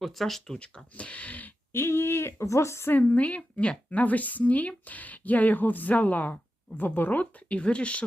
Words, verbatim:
оця штучка. І восени, ні, навесні я його взяла в оборот і вирішила